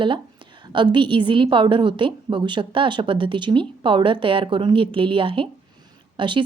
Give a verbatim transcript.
आपल्याला अगदी easily powder होते. बघू शकता अशा पद्धतीची मी पावडर तयार करून घेतलेली आहे. अशीच